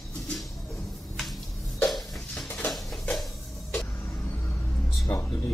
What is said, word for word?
巧克力。